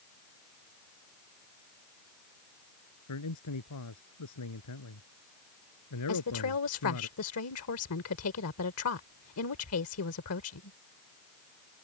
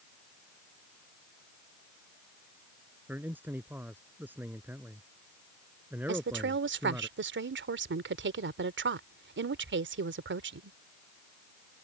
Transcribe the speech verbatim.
For an instant he paused, listening intently. As the trail was fresh, the strange horseman could take it up at a trot, in which pace he was approaching.